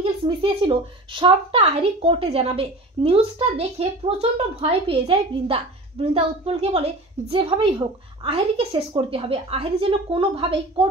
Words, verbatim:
Details মিশিয়েছিল সবটা আহারি কোর্টে জানাবে। নিউজটা দেখে প্রচন্ড ভয় পেয়ে যায় বৃন্দা। বৃন্দা উৎপলকে বলে যেভাবেই হোক আহারিকে শেষ করতে হবে, আহারি যেন কোনোভাবেই কোর্ট